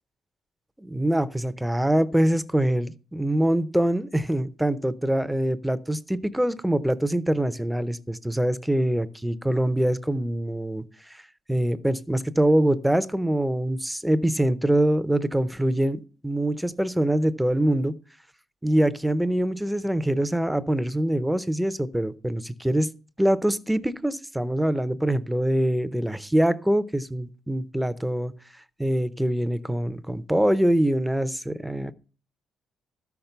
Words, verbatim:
No, pues acá puedes escoger un montón, tanto tra- eh, platos típicos como platos internacionales. Pues tú sabes que aquí Colombia es como, eh, pues, más que todo Bogotá es como un s- epicentro donde confluyen muchas personas de todo el mundo. Y aquí han venido muchos extranjeros a, a poner sus negocios y eso, pero bueno, si quieres platos típicos, estamos hablando, por ejemplo, de, del ajiaco, que es un, un plato eh, que viene con, con pollo y unas... eh,